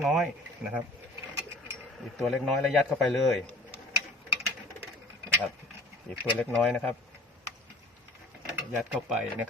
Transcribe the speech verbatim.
น้อยนะครับบีบตัวเล็กน้อยแล้วยัดเข้าไปเลยนะครับบีบตัวเล็กน้อยนะครับยัดเข้าไปนะครับ